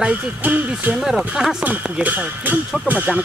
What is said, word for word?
चाहिँ कुन विषयमा र कहाँसम्म पुगेको छ त्यो पनि छोटोमा जान